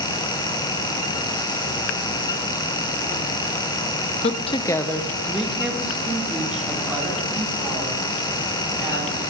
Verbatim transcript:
Cook together three tablespoons each of butter and flour. Add